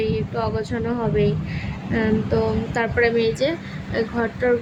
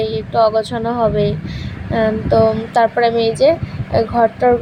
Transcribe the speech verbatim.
একটু অগোছানো হবে। তো তারপরে আমি এই যে ঘরটার